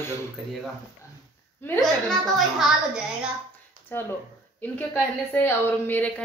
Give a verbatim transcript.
जरूर करिएगा, मेरे तो वही हाल हो जाएगा। चलो इनके कहने से और मेरे